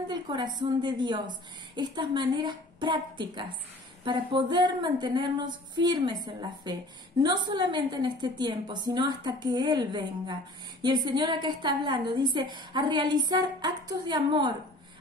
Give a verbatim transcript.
del corazón de Dios estas maneras prácticas para poder mantenernos firmes en la fe, no solamente en este tiempo, sino hasta que Él venga. Y el Señor acá está hablando, dice, a realizar actos de amor,